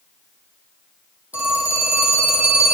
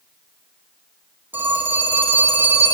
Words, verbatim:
(no speech)